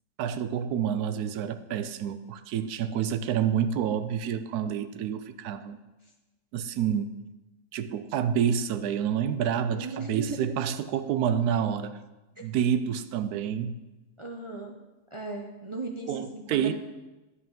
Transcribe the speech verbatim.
Parte do corpo humano, às vezes, eu era péssimo, porque tinha coisa que era muito óbvia com a letra e eu ficava, assim, tipo, cabeça, velho. Eu não lembrava de cabeça ser parte do corpo humano na hora. Dedos também. Aham. É, no início, assim, quando Conter.